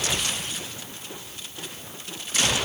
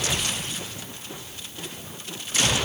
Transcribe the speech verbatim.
(no speech)